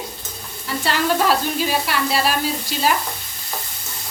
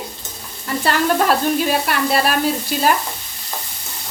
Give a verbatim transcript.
आणि चांगलं भाजून घेऊया कांद्याला मिरचीला.